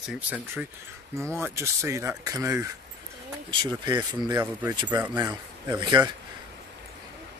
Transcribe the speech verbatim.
eighteenth century. We might just see that canoe. It should appear from the other bridge about now. There we go.